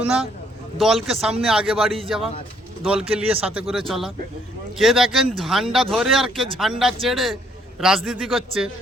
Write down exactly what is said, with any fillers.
না দলকে সামনে আগে বাড়িয়ে যাওয়া, দলকে নিয়ে সাথে করে চলা। কে দেখেন ঝান্ডা ধরে আর কে ঝান্ডা ছেড়ে রাজনীতি করছে